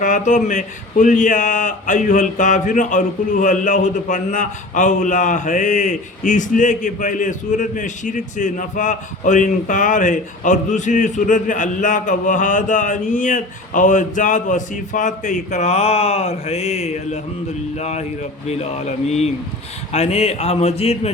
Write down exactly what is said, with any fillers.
रकातों में कुल या अय्युहल काफिरून और कुल हुवल्लाहु पढ़ना औला है, इसलिए कि पहले सूरत में शिरक से नफ़ा और इनकार है और दूसरी सूरत में अल्लाह का वहदानियत और ज़ात व सिफ़ात का इकरार है। अल्हम्दुलिल्लाहि रब्बिल आलमीन। यानी मजीद में